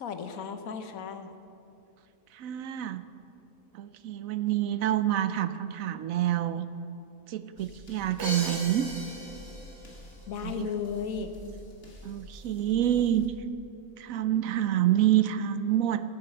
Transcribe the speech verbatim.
สวัสดีค่ะฝ้ายค่ะค่ะโอเควันนี้เรามาถามคำถามแนวจิตวิทยากันไหมได้เลยโอเคคำถามมีทั้งหมด